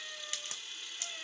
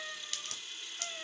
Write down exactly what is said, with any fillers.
(no speech)